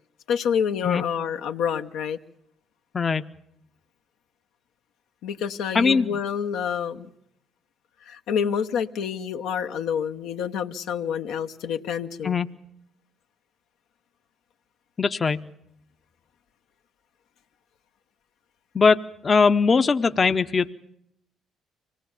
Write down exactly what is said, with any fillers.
especially when you're Mhm. are abroad, right? Right. Because uh, I you mean, will, um I mean, most likely you are alone. You don't have someone else to depend to. mhm, that's right. But um, most of the time, if you